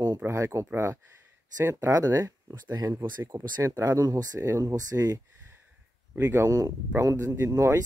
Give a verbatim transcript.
compra, vai comprar sem entrada, né? Os terrenos que você compra sem entrada, onde você, onde você liga um para um de nós